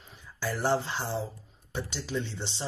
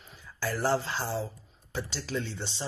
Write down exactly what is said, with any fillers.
I love how particularly the